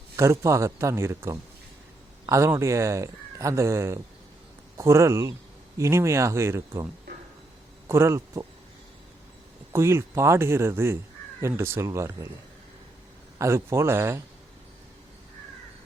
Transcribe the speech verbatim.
கருப்பாகத்தான் இருக்கும். அதனுடைய அந்த குரல் இனிமையாக இருக்கும். குரல் குயில் பாடுகிறது என்று சொல்வார்கள். அதுபோல